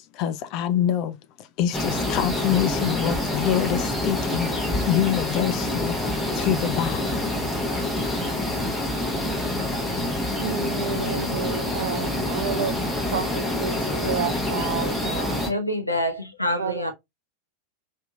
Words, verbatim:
because I know it's just confirmation of what the Lord is speaking universally through the Bible. He'll be back. He's probably on.